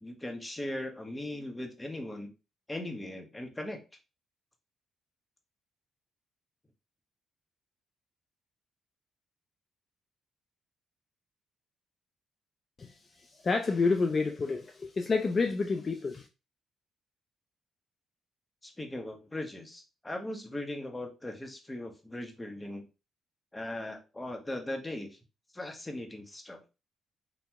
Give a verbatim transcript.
You can share a meal with anyone, anywhere, and connect. That's a beautiful way to put it. It's like a bridge between people. Speaking of bridges, I was reading about the history of bridge building uh, or the other day. Fascinating stuff.